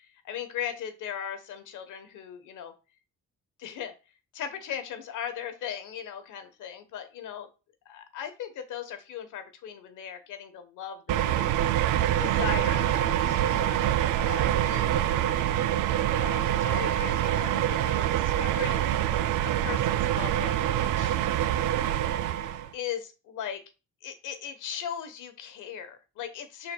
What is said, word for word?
I mean, granted, there are some children who, you know, temper tantrums are their thing, you know, kind of thing. But, you know, I think that those are few and far between when they are getting the love that they desire. It's very is like it, it, it shows you care. Like it's